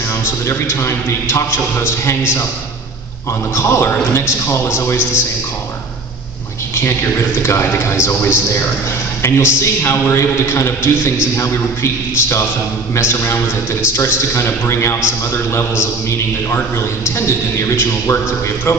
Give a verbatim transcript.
so that every time the talk show host hangs up on the caller, the next call is always the same caller. Like, you can't get rid of the guy, the guy's always there. And you'll see how we're able to kind of do things and how we repeat stuff and mess around with it, that it starts to kind of bring out some other levels of meaning that aren't really intended in the original work that we have programmed.